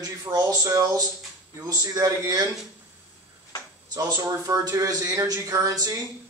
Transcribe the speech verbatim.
energy for all cells. You will see that again. It's also referred to as the energy currency.